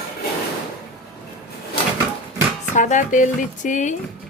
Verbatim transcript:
সাদা তেল দিচ্ছি।